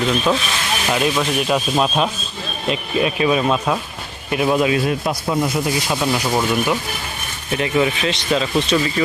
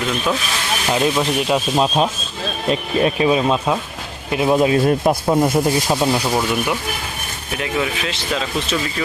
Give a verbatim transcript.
পর্যন্ত। আর এই পাশে যেটা আছে মাথা, একেবারে মাথা, এটা বাজার গেছে পাঁচপান্নশো থেকে সাতান্নশো পর্যন্ত। এটা একেবারে ফ্রেশ, যারা খুচরো বিক্রি